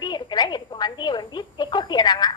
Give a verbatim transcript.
இருக்குல்ல, இதுக்கு மண்டியை வந்து செக்கோ செய்யறாங்க.